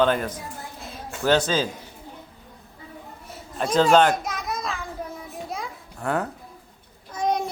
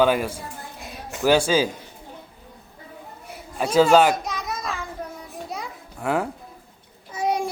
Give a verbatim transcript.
মারা গেছে কই আছে আচ্ছা যাক হ্যাঁ